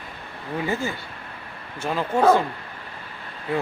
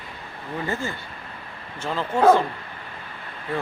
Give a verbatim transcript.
Bu nedir? Cana korsun.